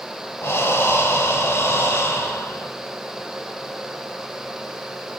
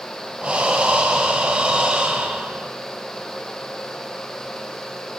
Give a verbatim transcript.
(no speech)